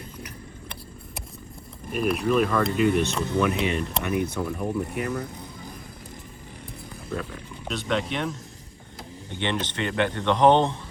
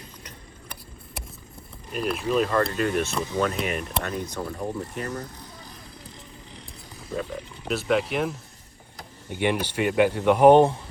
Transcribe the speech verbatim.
It is really hard to do this with one hand. I need someone holding the camera. Grab that. Just back in. Again, just feed it back through the hole.